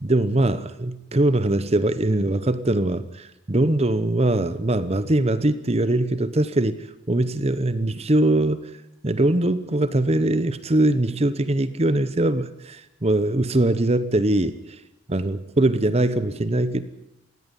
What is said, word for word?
でもまあ、今日の話でわえー分かったのは、ロンドンは、まあ、まずいまずいって言われるけど、確かにお店で、日常、ロンドンっ子が食べれ、普通日常的に行くような店は、まあ、薄味だったり、あの、好みじゃないかもしれないけど、